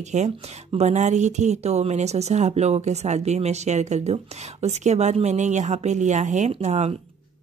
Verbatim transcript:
है बना रही थी, तो मैंने सोचा आप लोगों के साथ भी मैं शेयर कर दूं। उसके बाद मैंने यहाँ पे लिया है